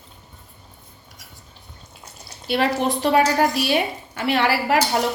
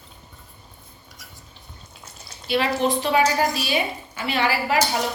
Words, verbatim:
এবার পোস্ত বাটাটা দিয়ে আমি আরেকবার ভালো